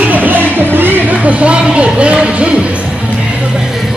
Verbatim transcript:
Playing for three, and this was trying to get down two.